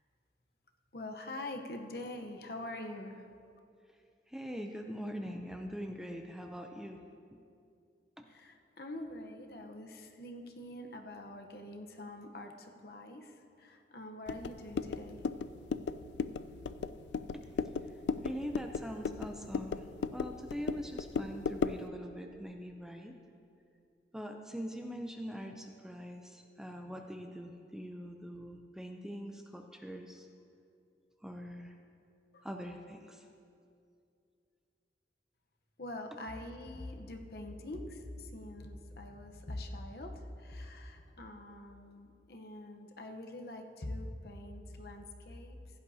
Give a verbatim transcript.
Well, hi, good day. How are you? Hey, good morning. I'm doing great. How about you? I'm great. I was thinking about getting some art supplies. Um, what are you doing today? Really? That sounds awesome. Well, today I was just planning to read a little bit, maybe write. But since you mentioned art supplies, uh, what do you do? Do you do paintings, sculptures, or other things? Well, I do paintings since I was a child. Um, and I really like to paint landscapes